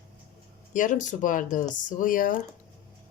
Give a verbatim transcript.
Yarım su bardağı sıvı yağ,